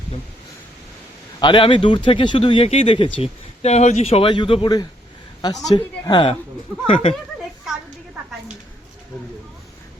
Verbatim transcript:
আরে আমি দূর থেকে শুধু ইয়েকেই দেখেছি, আমি ভাবছি সবাই জুতো পরে আসছে। হ্যাঁ